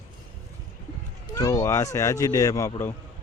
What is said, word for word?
જો આ છે આજી ડેમ આપણો.